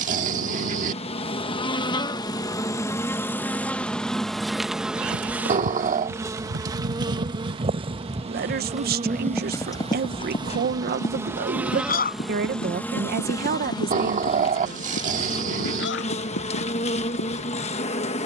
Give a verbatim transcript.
Letters from strangers from every corner of the globe. He read a book, and as he held out his hand towards her,